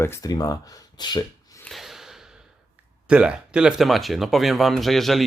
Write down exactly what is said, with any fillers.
Extrema trzy. Tyle. Tyle w temacie. No powiem Wam, że jeżeli